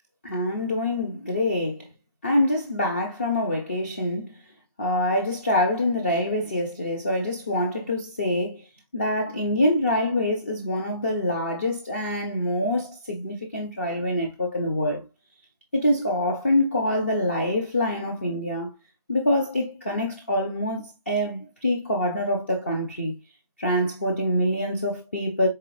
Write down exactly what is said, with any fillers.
I'm doing great. I'm just back from a vacation. Uh, I just traveled in the railways yesterday, so I just wanted to say that Indian Railways is one of the largest and most significant railway network in the world. It is often called the lifeline of India because it connects almost every corner of the country, transporting millions of people